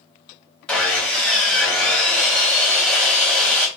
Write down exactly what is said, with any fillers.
(no speech)